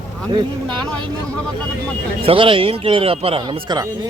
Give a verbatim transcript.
ಸೌಕರ್ಯ ಏನು ಕೇಳಿರಿ ಅಪ್ಪಾರ? ನಮಸ್ಕಾರ.